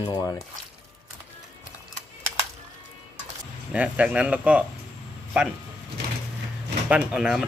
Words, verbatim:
นัวเลยนะจากนั้นเราก็ปั้นปั้นเอาน้ำมัน